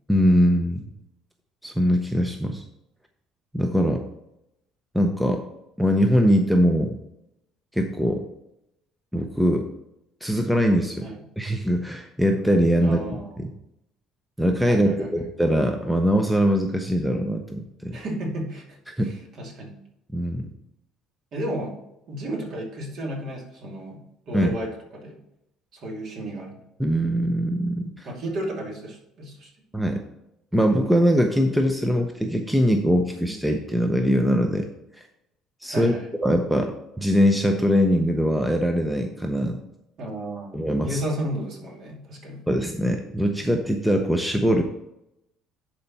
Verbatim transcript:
うん、そんな気がします。だから、なんか、まあ、日本にいても結構僕続かないんですよ。やったりやんなくて。だから海外とか行ったら、まあ、なおさら難しいだろうなと思って。うん。はい。うーん。はい。まあ僕はなんか筋トレする目的は筋肉を大きくしたいっていうのが理由なので、そういうのはやっぱ自転車トレーニングでは得られないかなと思います。そうですね。どっちかって言ったらこう絞る。